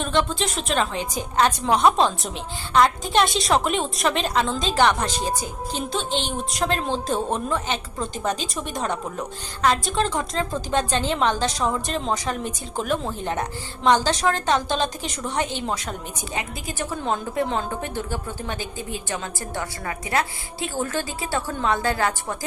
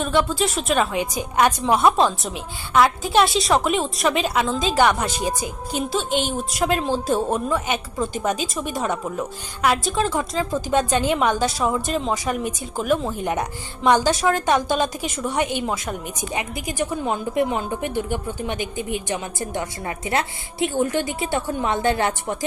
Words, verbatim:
দুর্গাপুজোর সূচনা হয়েছে। আজ মহাপঞ্চমী। আট থেকে আশি সকলে উৎসবের আনন্দে গা ভাসিয়েছে, কিন্তু এই উৎসবের মধ্যেও অন্য এক প্রতিবাদী ছবি ধরা পড়ল। আর্যকর ঘটনার প্রতিবাদ জানিয়ে মালদা শহর জুড়ে মশাল মিছিল করল মহিলারা। মালদা শহরের তালতলা থেকে শুরু হয় এই মশাল মিছিল। একদিকে যখন মণ্ডপে মণ্ডপে দুর্গা প্রতিমা দেখতে ভিড় জমাচ্ছেন দর্শনার্থীরা, ঠিক উল্টো দিকে তখন মালদার রাজপথে